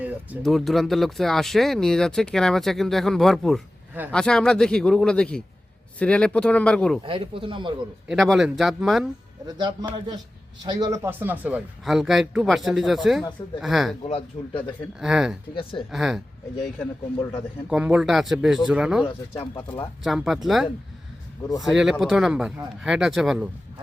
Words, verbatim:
দূর দূরান্তের লোক আসে নিয়ে যাচ্ছে, কেনা বেচা কিন্তু এখন ভরপুর। আচ্ছা আমরা দেখি গরুগুলো দেখি। সিরিয়ালে প্রথম নাম্বার গরু, এটা প্রথম নাম্বার গরু, এটা বলেন জাতমান। এটা জাতমান, এটা শাইওয়ালের পার্সেন্ট আছে ভাই, হালকা একটু পার্সেন্টেজ আছে। হ্যাঁ গলার ঝুলটা দেখেন, হ্যাঁ ঠিক আছে। হ্যাঁ এই যে এখানে কম্বলটা দেখেন, কম্বলটা আছে বেশ জোরানো, চাম পাতলা চাম পাতলা। গরু সিরিয়ালে প্রথম নাম্বার, হাইট আছে ভালো।